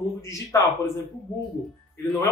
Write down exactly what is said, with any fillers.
mundo digital, por exemplo, o Google, ele não é